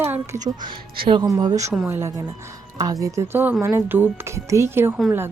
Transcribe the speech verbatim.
আর কিছু সেরকমভাবে সময় লাগে না। আগেতে তো মানে দুধ খেতেই কীরকম লাগতো।